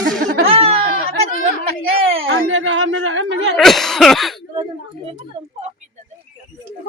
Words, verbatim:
আপনারা আপনারা